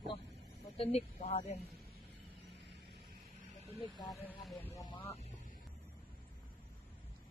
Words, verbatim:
Oh, botanic garden. Botanic garden kan yang lama.